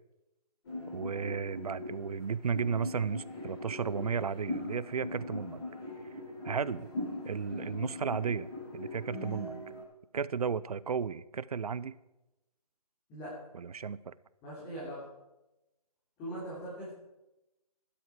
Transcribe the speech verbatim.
وبعد وجيتنا جبنا مثلا نسخة تلتاشر اربعمية العادية اللي هي فيها كارت مدمج، هل ال- النسخة العادية اللي فيها كارت مدمج الكارت دوت هيقوي الكارت اللي عندي لا، ولا مش هيعمل فرق؟ مالهاش اي علاقه. طول ما انت مختار كارت